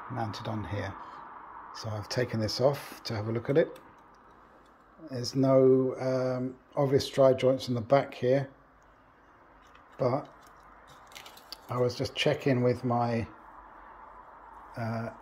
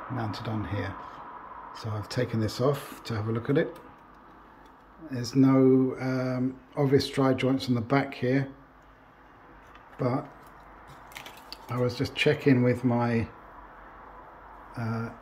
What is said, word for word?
mounted on here. So I've taken this off to have a look at it. There's no um, obvious dry joints on the back here, but I was just checking with my uh,